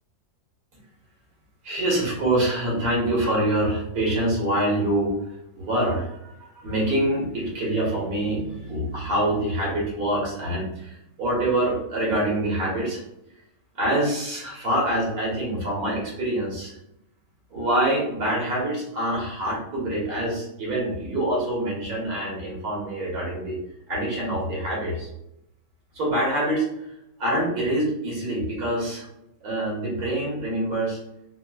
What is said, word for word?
Yes, of course. Thank you for your patience while you were making it clear for me how the habit works and whatever regarding the habits. As far as I think from my experience, why bad habits are hard to break, as even you also mentioned and informed me regarding the addiction of the habits. So bad habits aren't erased easily because uh, the brain remembers